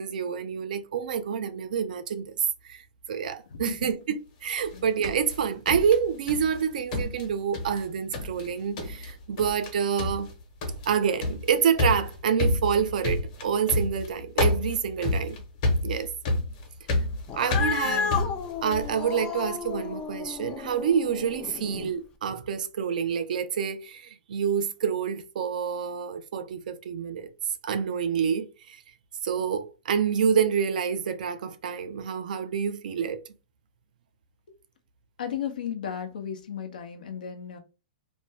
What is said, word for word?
you and you're like, oh my god, I've never imagined this. So yeah. But yeah, it's fun. I mean, these are the things you can do other than scrolling. But uh, again, it's a trap and we fall for it all single time, every single time. Yes. I would have I, I would like to ask you one more question. How do you usually feel after scrolling? Like let's say you scrolled for forty, fifty minutes unknowingly. So and you then realize the track of time. How how do you feel it? I think I feel bad for wasting my time, and then uh,